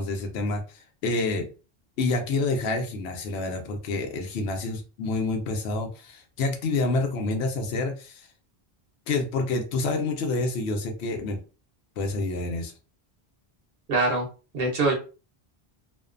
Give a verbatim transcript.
de ese tema. Eh, y ya quiero dejar el gimnasio, la verdad, porque el gimnasio es muy, muy pesado. ¿Qué actividad me recomiendas hacer? Que, porque tú sabes mucho de eso y yo sé que me puedes ayudar en eso. Claro, de hecho,